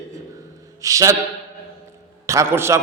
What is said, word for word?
शक ठाकुर साहब